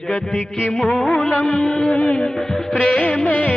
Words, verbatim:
జగతికి మూలం ప్రేమే.